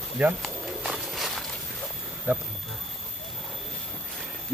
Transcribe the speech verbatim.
John dapat